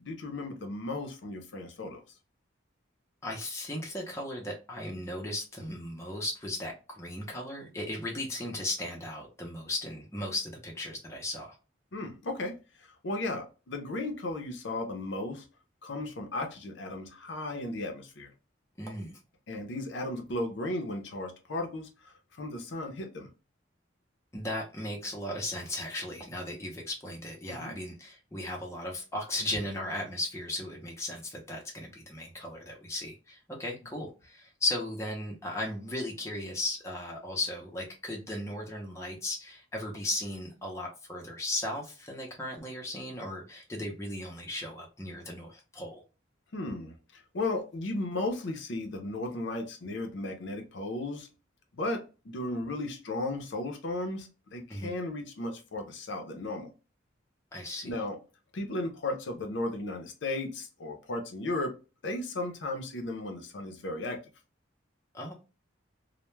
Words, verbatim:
did you remember the most from your friends' photos? I think the color that I noticed the most was that green color. It, it really seemed to stand out the most in most of the pictures that I saw. Hmm, okay. Well, yeah, the green color you saw the most comes from oxygen atoms high in the atmosphere. Mm, And these atoms glow green when charged particles from the sun hit them. that makes a lot of sense, actually, now that you've explained it. Yeah, I Mhm. mean, we have a lot of oxygen in our atmosphere, so it would make sense that that's going to be the main color that we see. Okay, cool. So then I- I'm really curious uh, also, like, could the northern lights ever be seen a lot further south than they currently are seen, or do they really only show up near the North Pole? Hmm. Well, you mostly see the northern lights near the magnetic poles, but during really strong solar storms, they Hmm. can reach much farther south than normal. I see. Now, people in parts of the northern United States or parts in Europe, they sometimes see them when the sun is very active. Oh.